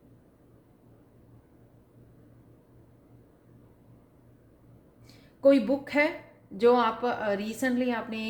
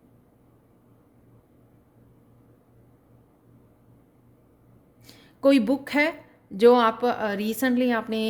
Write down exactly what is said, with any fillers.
कोई बुक है जो आप रिसेंटली आपने